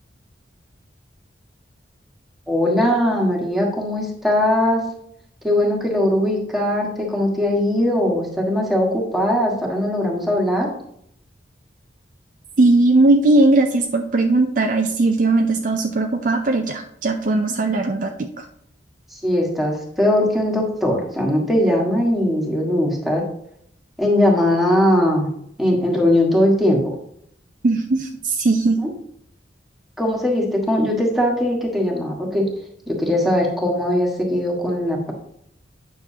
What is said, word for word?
Hola María, ¿cómo estás? Qué bueno que logro ubicarte. ¿Cómo te ha ido? ¿Estás demasiado ocupada? ¿Hasta ahora no logramos hablar? Sí, muy bien, gracias por preguntar. Ay, sí, últimamente he estado súper ocupada, pero ya, ya podemos hablar un ratico. Si estás peor que un doctor, o sea, no te llama y Dios mío, estás en llamada, en, en reunión todo el tiempo. Sí, ¿No? ¿Cómo seguiste con...? Yo te estaba que, que te llamaba porque yo quería saber cómo habías seguido con la